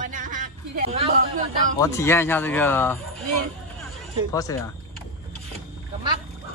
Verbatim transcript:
我体验一下这个 pose 啊。